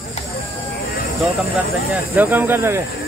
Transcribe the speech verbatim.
दो कम कर देंगे, दो कम कर देंगे।